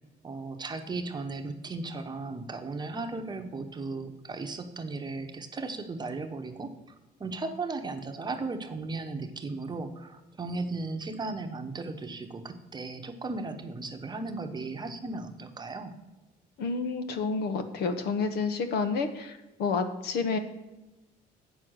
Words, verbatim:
어 자기 전에 루틴처럼 그러니까 오늘 하루를 모두 그러니까 있었던 일을 이렇게 스트레스도 날려 버리고 좀 차분하게 앉아서 하루를 정리하는 느낌으로 정해진 시간을 만들어 두시고 그때 쪼끔이라도 연습을 하는 걸 매일 하시면 어떨까요? 음 좋은 것 같아요. 정해진 시간에 뭐 아침에